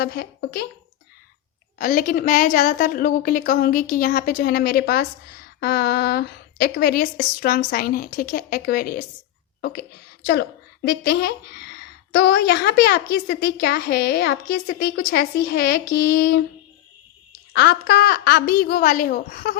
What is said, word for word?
सब है। ओके, लेकिन मैं ज़्यादातर लोगों के लिए कहूँगी कि यहाँ पे जो है ना मेरे पास एक्वेरियस स्ट्रांग साइन है, ठीक है, एक्वेरियस। ओके, चलो देखते हैं। तो यहाँ पे आपकी स्थिति क्या है? आपकी स्थिति कुछ ऐसी है कि आपका आप भी ईगो वाले हो